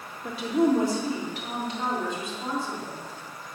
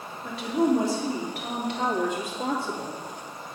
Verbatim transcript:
But to whom was he, Tom Towers, responsible?